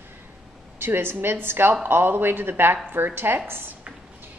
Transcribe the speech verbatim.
to his mid-scalp all the way to the back vertex.